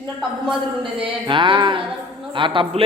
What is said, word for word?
ఆ టబ్బులే